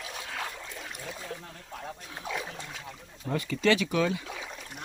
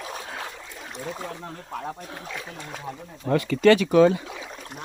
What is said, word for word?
बस किती आहे चिकल